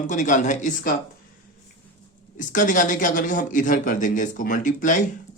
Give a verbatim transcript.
हमको निकालना है इसका। इसका निकालने क्या करेंगे हम, इधर कर देंगे इसको मल्टीप्लाई